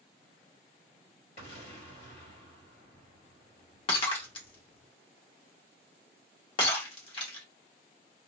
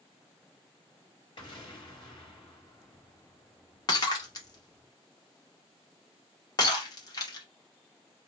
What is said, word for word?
(no speech)